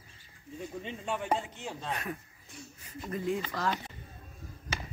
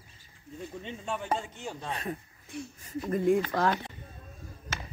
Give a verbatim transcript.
ਜਦੋਂ ਗੁੱਲੀ ਡੰਡਾ ਵੱਜਦਾ ਕੀ ਹੁੰਦਾ ਗੁੱਲੀ ਪਾਟ